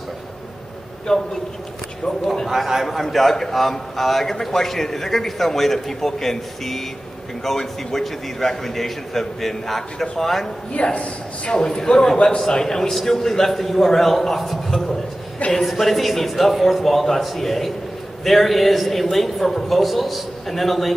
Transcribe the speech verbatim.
Go, go. Hi, I'm, I'm Doug. Um, uh, I guess my question is, is there going to be some way that people can see, can go and see which of these recommendations have been acted upon? Yes. So if you go to our website, and we stupidly left the U R L off the booklet, it's, but it's easy. It's the fourth wall dot c a. There is a link for proposals, and then a link